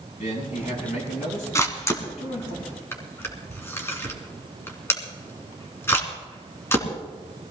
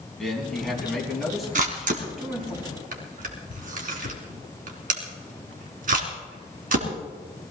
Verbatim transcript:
then you have to make another step.